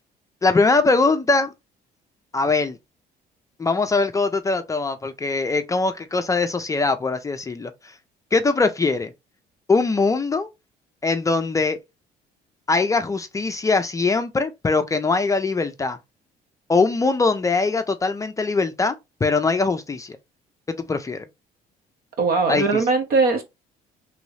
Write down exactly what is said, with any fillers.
La primera pregunta, a ver, vamos a ver cómo tú te lo tomas, porque es como que cosa de sociedad, por así decirlo. ¿Qué tú prefieres? ¿Un mundo en donde haya justicia siempre, pero que no haya libertad? ¿O un mundo donde haya totalmente libertad, pero no haya justicia? ¿Qué tú prefieres? Wow, Está difícil. realmente